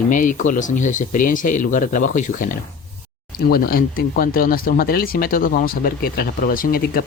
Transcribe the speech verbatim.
el médico, los años de su experiencia, el lugar de trabajo y su género. Bueno, en, en cuanto a nuestros materiales y métodos, vamos a ver que tras la aprobación ética